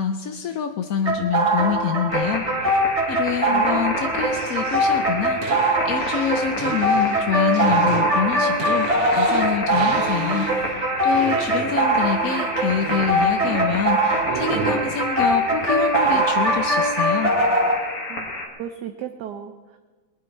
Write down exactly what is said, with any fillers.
스스로 보상을 주면 도움이 되는데요. 하루에 한 번 체크리스트에 표시하거나 일주일 실천 후 좋아하는 영상을 보는 식으로 보상을 정해주세요. 또 주변 사람들에게 계획을 이야기하면 책임감이 생겨 포기 활동이 줄어들 수 있어요. 그럴 수 있겠다.